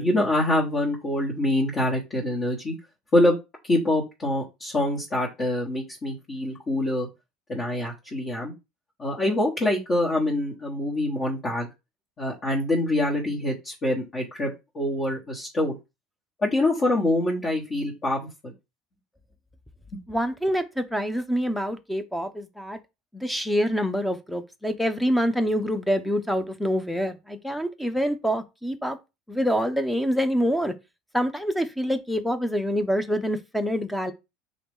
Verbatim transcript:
You know, I have one called Main Character Energy, full of K-pop to- songs that uh, makes me feel cooler than I actually am. Uh, I walk like uh, I'm in a movie montage, uh, and then reality hits when I trip over a stone. But you know, for a moment, I feel powerful. One thing that surprises me about K-pop is that the sheer number of groups. Like every month, a new group debuts out of nowhere. I can't even po- keep up with all the names anymore. Sometimes I feel like K-pop is a universe with infinite galaxies.